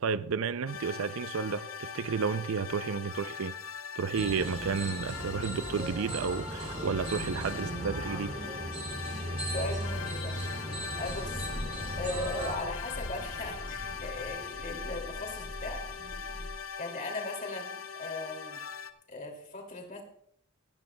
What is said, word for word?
طيب بما ان انت سألتيني السؤال ده، تفتكري لو انت هتروحي ممكن تروحي فين؟ تروحي مكان، تروحي لدكتور جديد او ولا تروحي لحد استثمار جديد؟ سؤال مهم جدا. آه، بص، آه، على حسب انا التخصص بتاعي. يعني انا مثلا آه، آه، في فتره